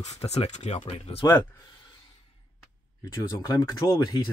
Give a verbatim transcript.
That's electrically operated as well. Your dual zone climate control with heated